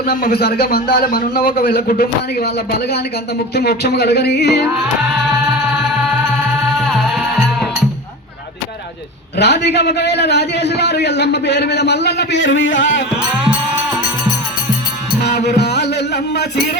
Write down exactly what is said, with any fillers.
నమ్మకు సరగ మందాలు మనున్న ఒకవేళ కుటుంబానికి వాళ్ళ బలగానికి అంత ముక్తి మోక్షము కలగని రాధిక ఒకవేళ రాజేష్ గారు ఎల్లమ్మ పేరు మీద మల్లన్న పేరు మీద రాలెల్లమ్మ చీర